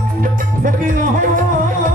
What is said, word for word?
ফকির